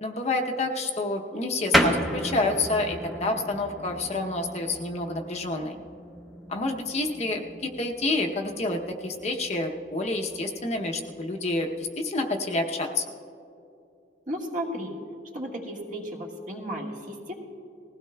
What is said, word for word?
Но бывает и так, что не все сразу включаются, и тогда обстановка все равно остается немного напряженной. А может быть, есть ли какие-то идеи, как сделать такие встречи более естественными, чтобы люди действительно хотели общаться? Ну смотри, чтобы такие встречи воспринимались естественно,